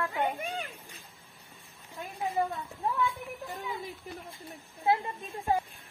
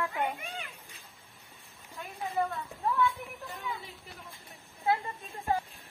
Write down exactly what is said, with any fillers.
Ate. Ayun dalawa. No, ate dito ka na. Stand up dito sa...